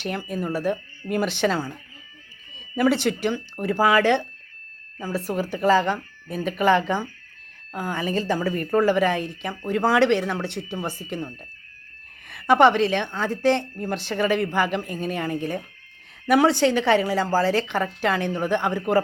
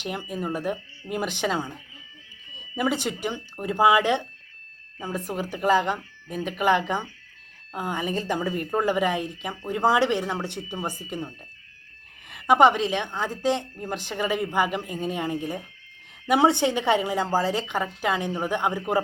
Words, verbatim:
വിഷയം എന്നുള്ളത് വിമർശനമാണ്. നമ്മുടെ ചുറ്റും ഒരുപാട് നമ്മുടെ സുഹൃത്തുക്കളാകാം, ബന്ധുക്കളാകാം, അല്ലെങ്കിൽ നമ്മുടെ വീട്ടിലുള്ളവരായിരിക്കാം, ഒരുപാട് പേര് നമ്മുടെ ചുറ്റും വസിക്കുന്നുണ്ട്. അപ്പോൾ അവരിൽ ആദ്യത്തെ വിമർശകരുടെ വിഭാഗം എങ്ങനെയാണെങ്കിൽ നമ്മൾ ചെയ്യുന്ന കാര്യങ്ങളെല്ലാം വളരെ കറക്റ്റാണ് എന്നുള്ളത് അവർക്ക്